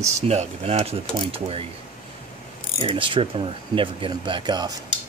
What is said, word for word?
snug, but not to the point to where you, you're going to strip them or never get them back off.